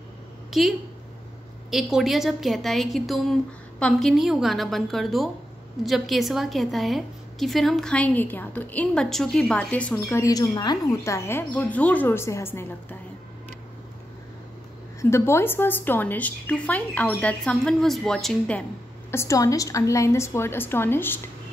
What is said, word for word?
कि एक कोडिया जब कहता है कि तुम पम्पकिन ही उगाना बंद कर दो, जब केसवा कहता है कि फिर हम खाएंगे क्या, तो इन बच्चों की बातें सुनकर ये जो मैन होता है वो ज़ोर ज़ोर से हंसने लगता है। The boys were astonished to find out that someone was watching them. Astonished, underline this word astonished.